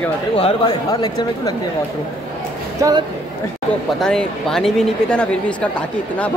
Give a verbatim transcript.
हर बार हर lecture में क्यों लगती है वॉशरूम? चल को पता नहीं, पानी भी नहीं पीता ना, फिर भी इसका टाकी इतना